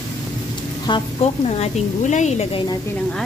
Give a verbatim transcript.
half cook ng ating gulay. Ilagay natin ang